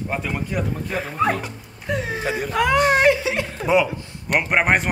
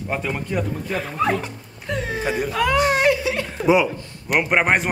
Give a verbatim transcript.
Ó, tamo aqui, ó, tamo aqui, ó, tamo aqui. Brincadeira. Ai. Bom, vamos pra mais uma.